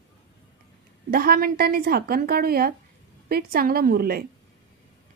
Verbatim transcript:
दहा मिनिटांनी झाकण काढूयात. पीठ चांगलं मुरलंय.